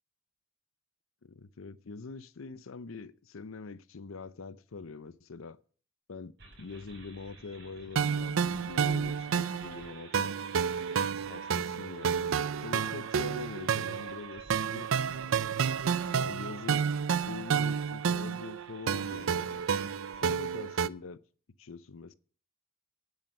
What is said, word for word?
Evet, evet. Yazın işte insan bir serinlemek için bir alternatif arıyor. Mesela ben yazın limonataya bayılırım. Yaptığım bir içecek sürekli limonata. Hastasıyım yani. Ama çok sevmem yazın. Ben biraz asikiyim. Ee, yazın günlük su tercih etmem olmuyor. Sen ne tarz şeyler içiyorsun mesela?